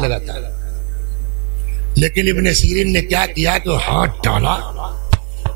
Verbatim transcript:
लगाता है। लेकिन इब्ने सीरीन ने क्या किया कि हाथ डाला